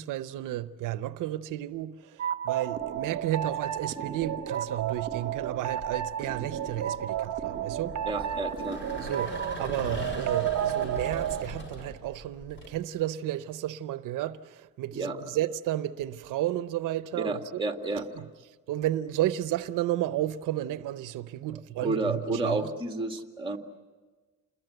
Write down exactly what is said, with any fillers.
so eine ja, lockere C D U, weil Merkel hätte auch als S P D-Kanzlerin durchgehen können, aber halt als eher rechtere S P D-Kanzlerin, weißt du? Ja, ja, klar. So, aber äh, so ein Merz, der hat dann halt auch schon, kennst du das vielleicht, hast du das schon mal gehört, mit diesem ja. Gesetz da mit den Frauen und so weiter? Ja, und so. ja, ja. Und wenn solche Sachen dann nochmal aufkommen, dann denkt man sich so, okay, gut, wollen oder, oder auch dieses, ähm,